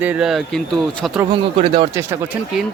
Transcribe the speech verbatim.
কিন্তু ছত্রভঙ্গ করে দেওয়ার চেষ্টা করছেন, কিন্তু